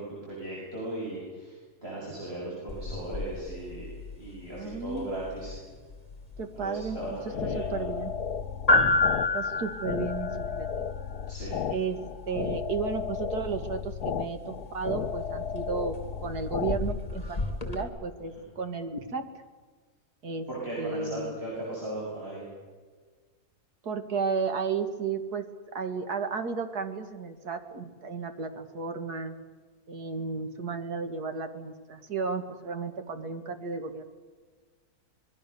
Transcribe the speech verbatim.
propio proyecto y te dan asesoría a los profesores y, y hacen todo Mm, gratis. qué Entonces padre, está, eso está súper bien. Está súper bien eso, fíjate. sí, Este, y bueno, pues otro de los retos que me he topado, pues han sido con el gobierno en particular, pues es con el S A T. ¿por qué con el S A T? Este, ¿Qué, qué ha pasado con ahí? porque ahí sí, pues ahí ha, ha habido cambios en el S A T, en, en la plataforma, en su manera de llevar la administración, pues obviamente cuando hay un cambio de gobierno